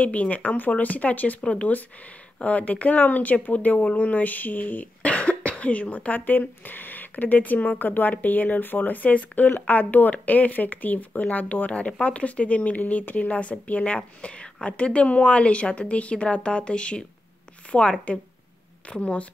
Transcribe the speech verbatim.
E bine, am folosit acest produs de când l-am început, de o lună și jumătate. Credeți-mă că doar pe el îl folosesc, îl ador, efectiv îl ador. Are patru sute de mililitri, lasă pielea atât de moale și atât de hidratată și foarte frumos